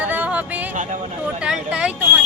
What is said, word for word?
খাওয়া দাওয়া হবে টোটালটাই তোমার